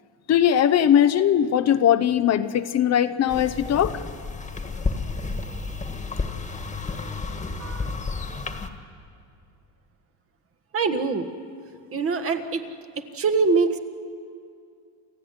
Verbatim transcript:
Do you ever imagine what your body might be fixing right now as we talk? I do. You know, and it actually makes